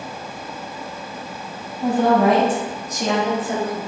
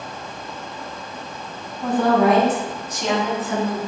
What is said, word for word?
Was it all right? She added suddenly.